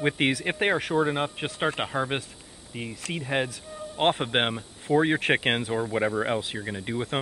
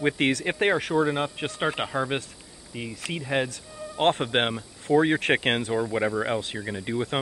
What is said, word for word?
with these, if they are short enough, just start to harvest the seed heads off of them for your chickens or whatever else you're going to do with them.